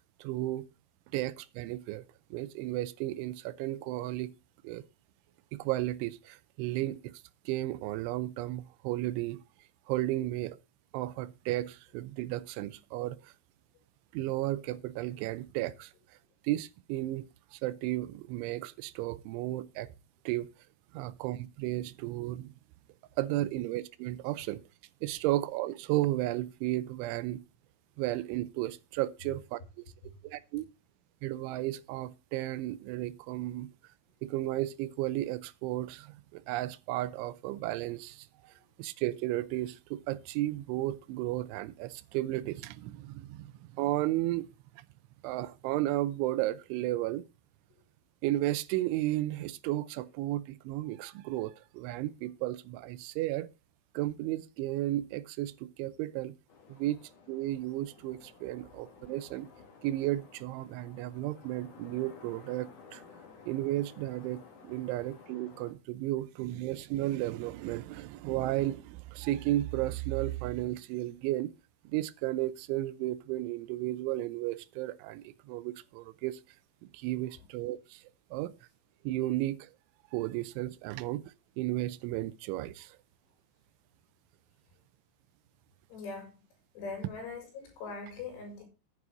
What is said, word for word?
through tax benefit, means investing in certain quali- uh, equalities. Link scheme or long-term holiday holding may offer tax deductions or lower capital gain tax. This incentive makes stock more active uh, compared to other investment options. Stock also well fit when well into structured financial planning. Advice often recom- recognize equally exports as part of a balanced strategies to achieve both growth and stability. On uh, on a broader level, investing in stock support economic growth. When people buy share, companies gain access to capital which they use to expand operation, create job and development new product, invest direct indirectly contribute to national development while seeking personal financial gain. This connection between individual investor and economic progress give stocks a unique position among investment choice. Yeah. Then when I sit quietly and think